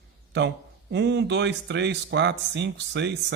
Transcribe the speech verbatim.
Então, um, dois, três, quatro, cinco, seis, sete.